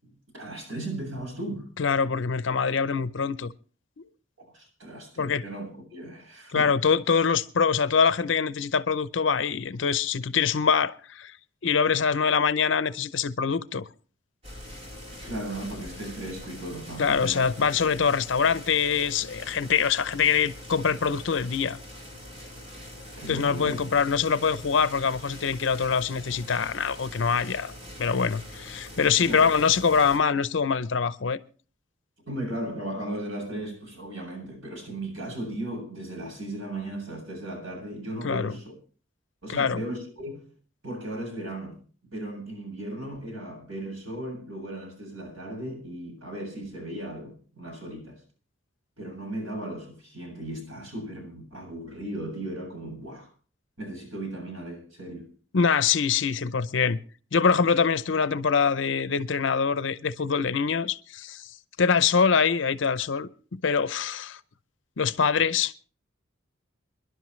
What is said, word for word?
¿A las tres empezabas tú? Claro, porque Mercamadrid abre muy pronto. Ostras, tío, Porque, yo no. yo- claro, to- todos los pro- o sea, toda la gente que necesita producto va ahí. Entonces, si tú tienes un bar y lo abres a las nueve de la mañana, necesitas el producto. Claro, no, porque esté fresco y todo, para Claro, o sea, joder. van sobre todo restaurantes, eh, gente, o sea, gente que compra el producto del día. Qué Entonces no lo pueden locura, tío. comprar, no se lo pueden jugar porque a lo mejor se tienen que ir a otro lado si necesitan algo que no haya. Pero bueno. Pero sí, pero vamos, Claro. no se cobraba mal, no estuvo mal el trabajo, ¿eh? Hombre, claro, trabajando desde las tres, pues obviamente. Pero es que en mi caso, tío, desde las seis de la mañana hasta las tres de la tarde, yo no veo el Claro, sol. O sea, claro. veo el sol porque ahora es verano. Pero en, en invierno era ver el sol, luego eran las tres de la tarde y a ver si se veía algo, unas horitas. Pero no me daba lo suficiente y estaba súper aburrido, tío. Era como, ¡buah! Necesito vitamina D, serio. Nah, sí, sí, cien por ciento. Yo, por ejemplo, también estuve una temporada de, de entrenador de, de fútbol de niños. Te da el sol ahí, ahí te da el sol. Pero uf, los padres,